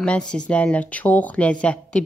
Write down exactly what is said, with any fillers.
Mən sizlərlə çox ləzzətli